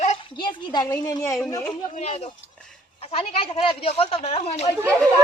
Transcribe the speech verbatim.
gas કીધા લઈને નહીં આવ્યો ને આ સાની કાઈ ખરાબ વિડિયો કોલ તો ડરવાની